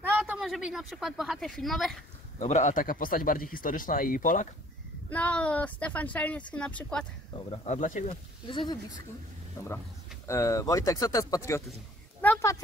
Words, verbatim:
No to może być na przykład bohater filmowy. Dobra, a taka postać bardziej historyczna i Polak? No, Stefan Czerniecki na przykład. Dobra, a dla Ciebie? Józef Wybicki. Dobra. E, Wojtek, co to jest patriotyzm? No, patriotyzm.